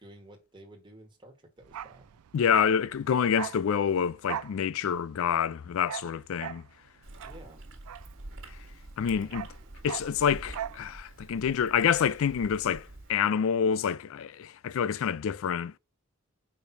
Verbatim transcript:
doing what they would do in Star Trek that was bad. Yeah, going against the will of like nature or God or that sort of thing. Yeah. I mean, it's it's like like endangered. I guess like thinking of this like animals. Like I, I feel like it's kind of different.